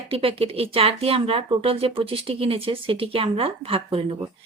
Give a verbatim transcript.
একটি প্যাকেট, এই চার দিয়ে আমরা টোটাল যে পঁচিশটি কিনেছে সেটিকে আমরা ভাগ করে নেব।